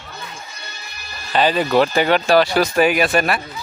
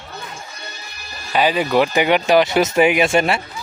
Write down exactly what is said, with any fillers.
ঘুরতে ঘুরতে অসুস্থ হয়ে গেছে না?